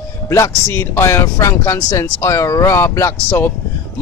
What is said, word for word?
black seed oil, frankincense oil, raw black soap,